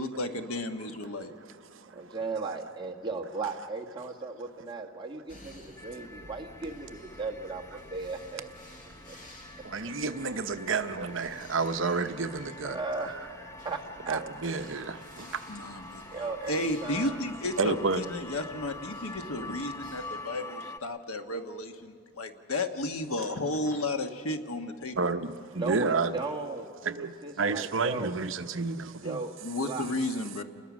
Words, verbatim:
look like a damn Israelite. I'm saying, like, and yo, Glock, every time I start whipping ass, why you give niggas the green beef? Why you give niggas the gun when I whip their ass? Why you give niggas a gun when they... I was already given the gun. Uh, After being here. Yo, hey, do you think it's a reason, Yasma, do you think it's a reason that the Bible stopped at Revelation? Like, that leave a whole lot of shit on the table. Uh, no, yeah, I, don't. I, I explained the reason to you. Yo, what's the reason, bro?